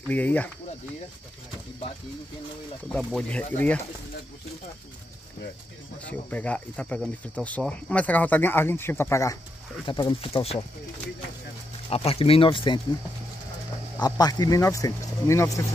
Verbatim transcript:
Cria aí, ó. Toda boa de recria. Deixa eu pegar. E tá pegando de fritar o sol. Mas essa garrotadinha, a gente deixa eu pegar. Ele tá pegando de fritar o sol. A partir de mil e novecentos, né? A partir de mil e novecentos. mil e novecentos.